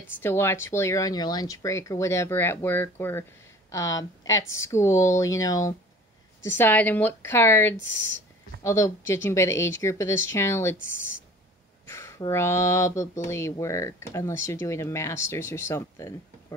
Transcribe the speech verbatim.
to watch while you're on your lunch break or whatever at work or um, at school, you know, deciding what cards, although judging by the age group of this channel, it's probably work unless you're doing a master's or something.